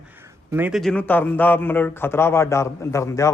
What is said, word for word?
ਨਹੀਂ ਤੇ ਜਿਹਨੂੰ ਤਰਨ ਦਾ ਮਤਲਬ ਖਤਰਾ ਵਾ, ਡਰ ਡਰਨ ਦਿਆ